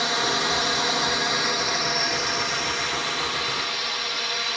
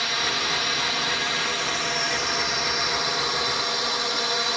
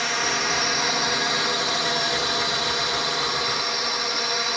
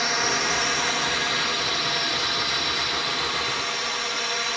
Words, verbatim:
(no speech)